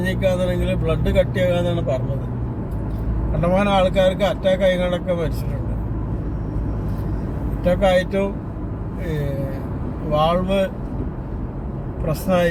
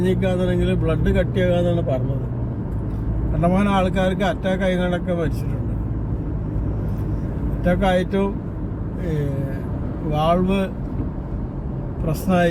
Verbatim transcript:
ണെങ്കിൽ blood കട്ടിയാകാന്നാണ് പറഞ്ഞത്. കണ്ടമാനം ആൾക്കാർക്ക് അറ്റാക്ക് ആയിക്കൊണ്ടൊക്കെ മരിച്ചിട്ടുണ്ട്. അറ്റാക്ക് ആയിട്ടും വാൾവ് പ്രശ്നമായി